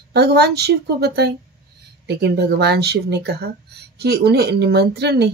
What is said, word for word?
भगवान शिव को बताई। लेकिन भगवान शिव ने कहा कि उन्हें निमंत्रण नहीं